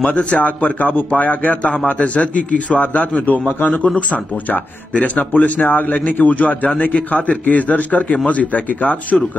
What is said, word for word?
मदद से आग पर काबू पाया गया। ताहम आतिशबाजी की इस वारदात में दो मकानों को नुकसान पहुंचा। देर रात पुलिस ने आग लगने की वजूहत जानने की खातिर केस दर्ज करके मजीद तहकीकात शुरू कर